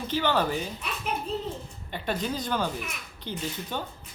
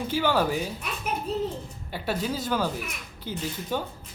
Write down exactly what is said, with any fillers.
কি বানাবে? একটা জিনিস একটা জিনিস বানাবে। কি দেখি তো।